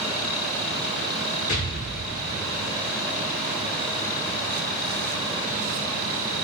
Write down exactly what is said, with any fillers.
(no speech)